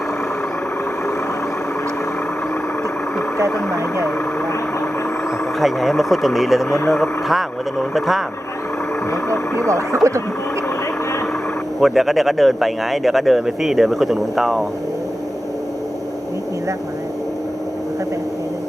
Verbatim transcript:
ติดใกล้ต้นไม้ใหญ่ใครให้มาขุดตรงนี้เลยตรงนู้นก็ทางไว้ตรงนู้นก็ทางแล้วก็พี่บอกให้ขุดตรงนี้ขุดเดี๋ยวก็เดี๋ยวก็เดินไปไงเดี๋ยวก็เดินไปสิเดินไปขุดตรงนู้นต่อนี่มีรากไม้ค่อยไปทีนึง